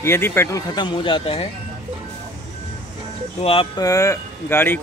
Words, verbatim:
यदि पेट्रोल ख़त्म हो जाता है तो आप गाड़ी